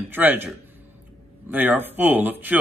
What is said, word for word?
treasure. They are full of children.